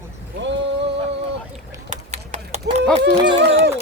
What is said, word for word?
박수!